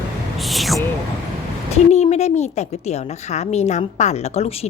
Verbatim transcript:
ที่นี่ไม่ได้มีแต่ก๋วยเตี๋ยวนะคะมีน้ำปั่นแล้วก็ลูกชิ้น